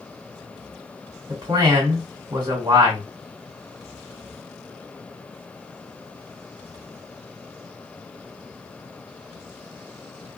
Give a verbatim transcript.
The plan was a Y.